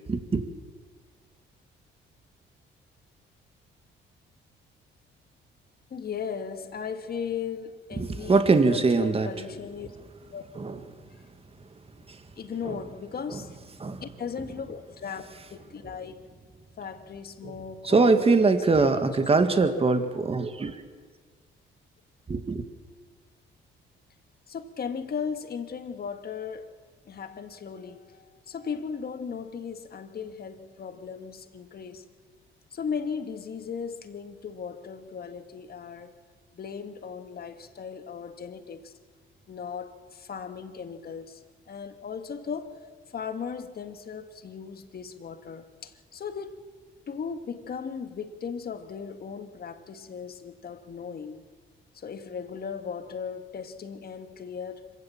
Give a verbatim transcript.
Yes, I feel What agree can you say on cultural that? tradition is ignored because it doesn't look dramatic like factory smoke So I or feel like uh, festivals. agriculture, pol- So chemicals entering water happen slowly. So people don't notice until health problems increase. So many diseases linked to water quality are blamed on lifestyle or genetics, not farming chemicals. And also though farmers themselves use this water. So they too become victims of their own practices without knowing. So, if regular water testing and clear